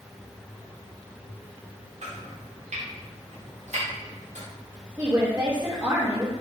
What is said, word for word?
He would have faced an army